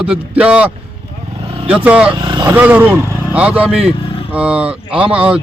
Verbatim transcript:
त्या याचा धागा धरून आज आम्ही आम